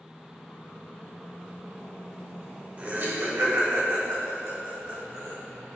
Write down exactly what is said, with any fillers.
(no speech)